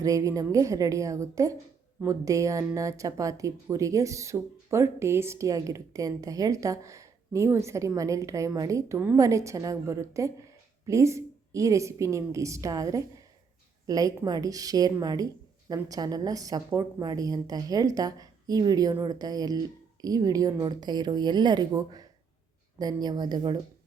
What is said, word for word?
Gravy ನಮಗೆ ready ಆಗುತ್ತೆ. ಮುದ್ದೆ, ಅನ್ನ, ಚಪಾತಿ, ಪೂರಿಗೆ ಸೂಪರ್ ಟೇಸ್ಟಿಯಾಗಿರುತ್ತೆ ಅಂತ ಹೇಳ್ತಾ ನೀವು ಒಂದು ಸಾರಿ ಮನೇಲಿ ಟ್ರೈ ಮಾಡಿ, ತುಂಬಾ ಚೆನ್ನಾಗಿ ಬರುತ್ತೆ. ಪ್ಲೀಸ್ ಈ ರೆಸಿಪಿ ನಿಮ್ಗೆ ಇಷ್ಟ ಆದರೆ ಲೈಕ್ ಮಾಡಿ, ಶೇರ್ ಮಾಡಿ, ನಮ್ಮ ಚಾನಲ್ನ ಸಪೋರ್ಟ್ ಮಾಡಿ ಅಂತ ಹೇಳ್ತಾ ಈ ವಿಡಿಯೋ ನೋಡ್ತಾ ಎಲ್ ಈ ವಿಡಿಯೋ ನೋಡ್ತಾ ಇರೋ ಎಲ್ಲರಿಗೂ ಧನ್ಯವಾದಗಳು.